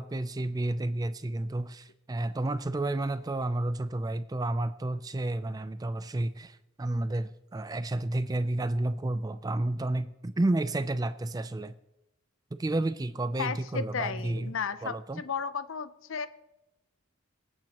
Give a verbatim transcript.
পেয়েছি, বিয়েতে গিয়েছি, কিন্তু আহ, তোমার ছোট ভাই মানে তো আমারও ছোট ভাই, তো আমার তো হচ্ছে মানে আমি তো অবশ্যই আমাদের আহ, একসাথে থেকে আর কি কাজগুলো করব, তো আমি তো অনেক এক্সাইটেড লাগতেছে আসলে। তো কিভাবে কি কবে হ্যাঁ ঠিক করবে বা সেটাই। কি, না, বলো তো। সবচেয়ে বড় কথা হচ্ছে